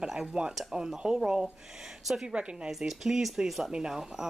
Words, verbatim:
but I want to own the whole roll. So if you recognize these, please, please let me know. Um,